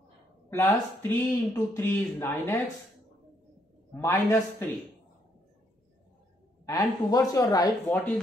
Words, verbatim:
plus three into three is nine x minus three. And towards your right, what is